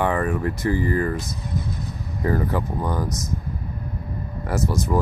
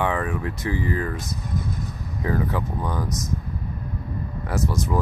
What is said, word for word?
It'll be two years here in a couple months. That's what's really